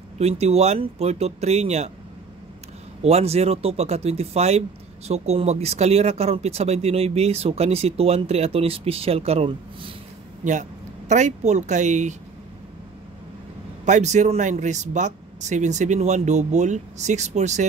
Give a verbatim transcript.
twenty-one, four to three niya. one oh two pagka twenty-five. So kung mag-eskalera karon pizza twenty-nine, so kani si two thirteen ato ni special karon. Nya, triple kay five oh nine race back, seven seven one double, six four seven